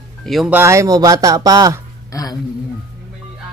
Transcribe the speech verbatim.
Yung bahay mo, bata pa. Um,